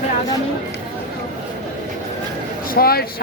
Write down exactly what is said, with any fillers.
আগামী ছয়